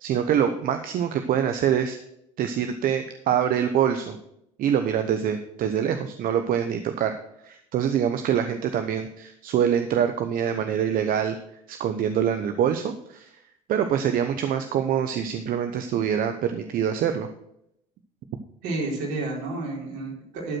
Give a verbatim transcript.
sino que lo máximo que pueden hacer es decirte abre el bolso y lo miran desde, desde lejos, no lo pueden ni tocar. Entonces digamos que la gente también suele entrar comida de manera ilegal escondiéndola en el bolso, pero pues sería mucho más cómodo si simplemente estuviera permitido hacerlo. Sí, sería, ¿no? En- en-